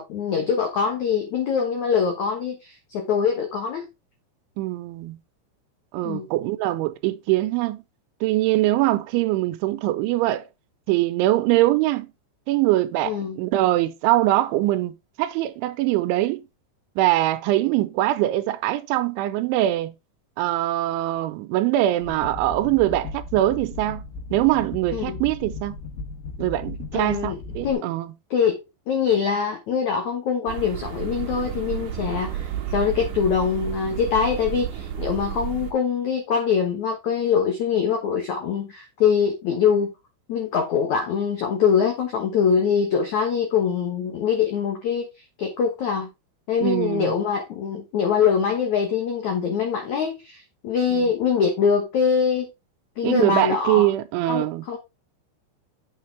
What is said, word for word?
Nếu chưa có con thì bình thường, nhưng mà lỡ có con thì sẽ tội cho đứa con á. Ừ. Ừ, Ừ. cũng là một ý kiến ha. Tuy nhiên nếu mà khi mà mình sống thử như vậy thì nếu nếu nha, cái người bạn Ừ. đời sau đó của mình phát hiện ra cái điều đấy và thấy mình quá dễ dãi trong cái vấn đề ờ, vấn đề mà ở với người bạn khác giới thì sao? Nếu mà người khác Ừ. biết thì sao? Người bạn trai sau Ừm, biết. thì Ờ. thì mình nghĩ là người đó không cùng quan điểm sống với mình thôi thì mình sẽ theo cái chủ động à, chia tay. Tại vì nếu mà không cùng cái quan điểm hoặc cái lối suy nghĩ hoặc lối sống thì ví dụ mình có cố gắng sống thử hay không sống thử thì trước sau gì cũng đi đến một cái kết cục thôi à. Nên mình Ừ. nếu mà nếu mà lỡ may như vậy thì mình cảm thấy may mắn đấy, Ừ. vì mình biết được cái cái Cái người người bạn bạn đó kia. Ờ. không không